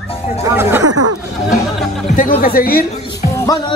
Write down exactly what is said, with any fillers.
Tengo que seguir. Mano,